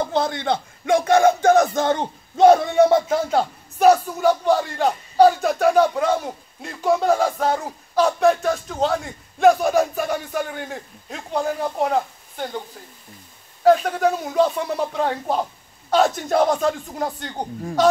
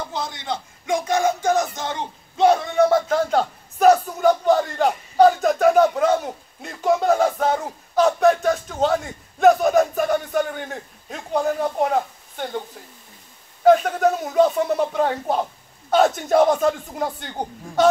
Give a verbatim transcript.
ku va rila loko kalamutela Zaru lwalo la matandla sasungula ku va rila ari tatana Abrahamu ni kombela Lazarus a peta xituhani leswo ta ntsakamisa lirini hikuva leni nga kona sende ku seni ehleketani munhu loyi a famba mapura hinkwawo a cinca vavasati siku na siku